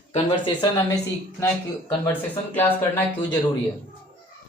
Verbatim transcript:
Conversation हमें सीखना, conversation class करना क्यों जरूरी है?